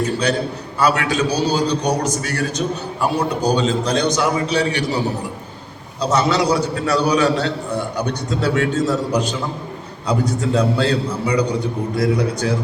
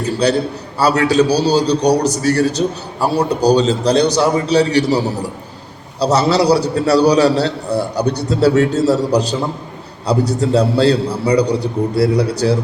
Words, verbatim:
കാര്യം ആ വീട്ടിൽ മൂന്ന് പേർക്ക് കോവിഡ് സ്ഥിരീകരിച്ചു, അങ്ങോട്ട് പോവില്ല, തലേദിവസം ആ വീട്ടിലായിരിക്കും ഇരുന്നത് നമ്മൾ. അപ്പോൾ അങ്ങനെ കുറച്ച്, പിന്നെ അതുപോലെ തന്നെ അഭിജിത്തിൻ്റെ വീട്ടിൽ നിന്നായിരുന്നു ഭക്ഷണം. അഭിജിത്തിൻ്റെ അമ്മയും അമ്മയുടെ കുറച്ച് കൂട്ടുകാരികളൊക്കെ ചേർന്ന്